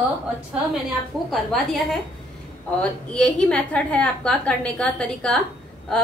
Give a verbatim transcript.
और छह मैंने आपको करवा दिया है और यही मेथड है आपका करने का तरीका।